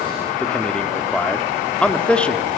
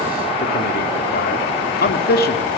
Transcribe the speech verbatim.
The committee replied. I'm efficient.